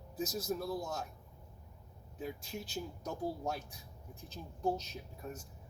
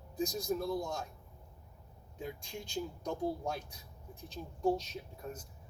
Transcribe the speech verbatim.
This is another lie. They're teaching double light. They're teaching bullshit because